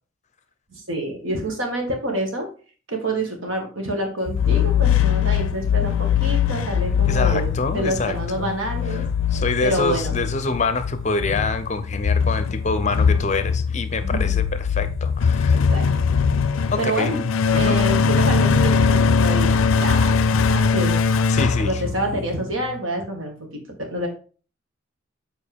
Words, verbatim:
Sí, y es justamente por eso que pues disfruto hablar mucho hablar contigo, pues uno ahí se expresa un poquito, sale como de, Exacto, de los temas exacto. más banales, Soy de pero esos, de bueno, esos humanos que podrían congeniar con el tipo de humano que tú eres y me parece perfecto. exacto. Ok, Pero bueno, eh, ¿tienes algún tiempo como de ya que sí, sí. agoté esta batería social? Voy a descansar un poquito. Nos